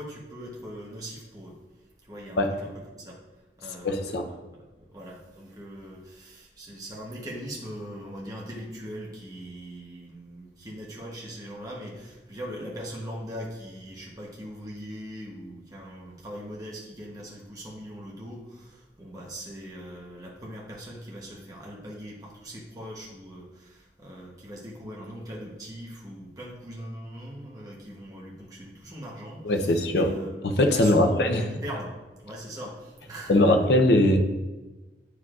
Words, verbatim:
tu peux être euh, nocif pour eux. Tu vois, il y a un truc Ouais, un peu comme ça. c'est ouais, c'est ça. Euh, voilà. Donc, euh, c'est c'est un mécanisme, euh, on va dire, intellectuel qui, qui est naturel chez ces gens-là. Mais je veux dire, le- la personne lambda qui, je sais pas, qui est ouvrier ou qui a un travail modeste, qui gagne d'un seul coup cent millions le dos, bon, bah, c'est euh, la première personne qui va se faire alpaguer par tous ses proches ou euh, euh, qui va se découvrir un oncle adoptif ou plein de cousins euh, qui vont lui ponctionner tout son argent. Ouais, c'est Et sûr. euh, En fait, ça me personne ne va rappelle, perdre. Ouais, c'est ça. ça me rappelle les,